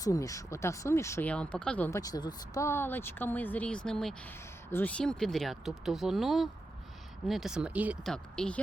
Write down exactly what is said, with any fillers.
суміш. Ота суміш, що я вам показувала, бачите, тут з паличками з різними, з усім підряд. Тобто воно не те саме. І так, і я